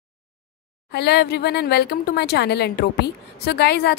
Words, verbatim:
Hello everyone and welcome to my channel entropy. So guys आज